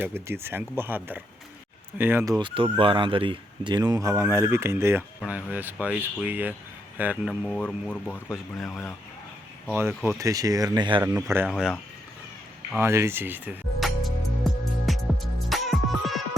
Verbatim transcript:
ਜਗਜੀਤ ਸਿੰਘ ਬਹਾਦਰ। ਇਹ ਆ ਦੋਸਤੋ ਬਾਰਾਂ ਦਰੀ, ਜਿਹਨੂੰ ਹਵਾ ਮਹਿਲ ਵੀ ਕਹਿੰਦੇ ਆ। ਬਣਾਏ ਹੋਇਆ ਸਪਾਈ ਸਪੂਈ ਹੈ, ਹੈਰਨ ਮੋਰ ਮੂਰ ਬਹੁਤ ਕੁਝ ਬਣਿਆ ਹੋਇਆ। ਆਹ ਦੇਖੋ ਉੱਥੇ ਸ਼ੇਰ ਨੇ ਹੈਰਨ ਨੂੰ ਫੜਿਆ ਹੋਇਆ। ਆਹ ਜਿਹੜੀ ਚੀਜ਼ ਤੇ